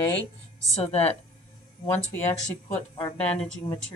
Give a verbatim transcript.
so that once we actually put our bandaging material